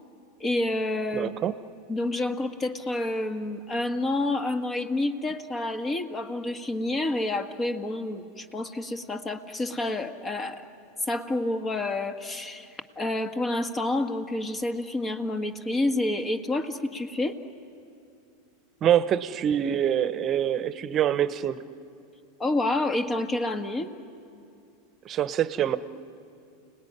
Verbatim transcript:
Et heu, D'accord. donc j'ai encore peut-être, hem, un an, un an et demi peut-être à aller avant de finir et après bon, je pense que ce sera ça ce sera, heu, ça pour, heu heu, pour l'instant donc heu, j'essaie de finir ma maîtrise et et toi, qu'est-ce que tu fais? Moi, en fait, je suis, é étudiant en médecine. Oh waouh! Et tu es en quelle année? Je suis en septième.